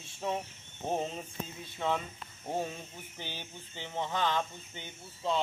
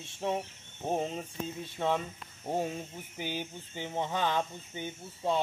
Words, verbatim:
Vishnu ओं Shri Vishnu ओं पुष्पे पुष्पे महापुष्पे Pushpa